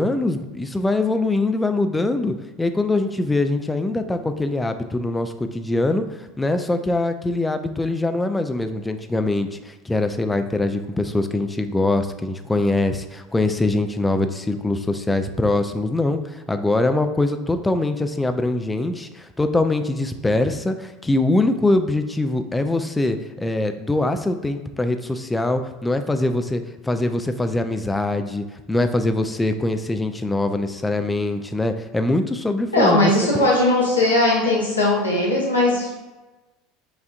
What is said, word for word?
anos, isso vai evoluindo e vai mudando, e aí quando a gente vê, a gente ainda está com aquele hábito no nosso cotidiano, né? Só que aquele hábito ele já não é mais o mesmo de antigamente, que era, sei lá, interagir com pessoas que a gente gosta, que a gente conhece, conhecer gente nova de círculos sociais próximos. Não, agora é uma coisa totalmente assim abrangente, totalmente dispersa, que o único objetivo é você é, doar seu tempo para a rede social, não é fazer você, fazer você fazer amizade, não é fazer você conhecer gente nova necessariamente, né? É muito sobre... Não, mas isso pode não ser a intenção deles, mas